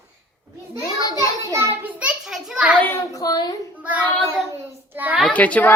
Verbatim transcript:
Bizde yok dediler. Bizde keçi var. Koyun koyun. Var demişler. Ha, keçi var.